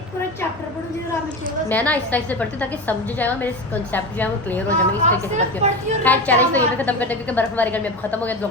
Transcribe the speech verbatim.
पूरा चैप्टर पढ़ो जिधर आप लिखे हो। मैं ना इस टाइप से पढ़ती हूँ ताकि समझ जाएगा, मेरे कंसेप्ट जो है वो क्लियर हो जाए। मैं इस तरीके से पढ़ती हूँ। खैर चैलेंज तो ये भी खत्म करते हैं क्योंकि बर्फबारी गर्मी अब खत्म हो गया।